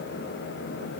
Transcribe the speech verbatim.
(no speech)